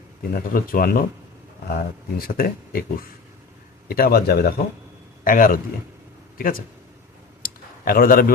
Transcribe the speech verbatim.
তিন আঠারো চুয়ান্ন আর তিন সাথে একুশ, এটা আবার যাবে দেখো এগারো দিয়ে, ঠিক আছে। এগারো দ্বারা